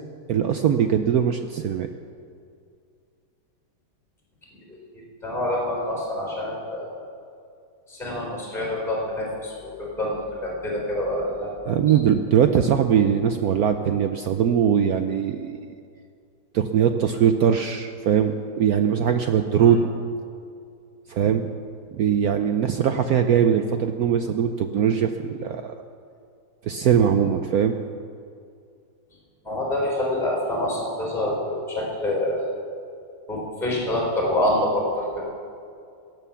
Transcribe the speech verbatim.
اللي اصلا بيجددوا نشاط السينمائي. التنوع ده بيأثر عشان السينما المصرية تفضل تنافس وتفضل متجددة كده ولا لأ؟ دل- دلوقتي يا صاحبي ناس مولعة الدنيا بيستخدموا يعني تقنيات تصوير طرش، فاهم؟ يعني مثلا حاجة شبه الدرون، فاهم؟ بي- يعني الناس رايحة فيها جامد الفترة دي إنهم يستخدموا التكنولوجيا في ال- في السينما عموما، فاهم؟ ما هو ده بيخلي الأفلام أصلا تظهر بشكل بروفيشنال أكتر وأنضف أكتر كده.